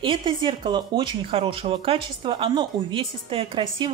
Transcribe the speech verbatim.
Это зеркало очень хорошего качества, оно увесистое, красивое.